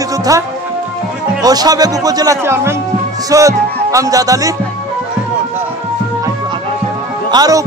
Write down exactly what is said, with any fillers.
মুক্তিযোদ্ধা ও সাবেক উপজেলা চেয়ারম্যান সৈয়দ আমজাদ আলী আরো